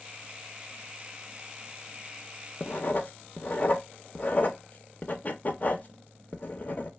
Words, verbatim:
(no speech)